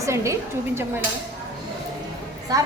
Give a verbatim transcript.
అండి చూపించమ్మా ఇలా సార్